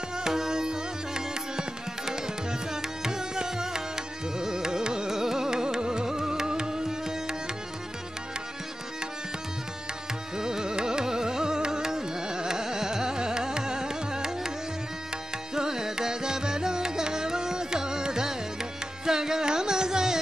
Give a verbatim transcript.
(no speech)